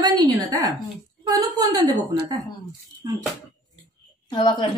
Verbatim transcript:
बनी न त पनु फोन तंदे बोकुना त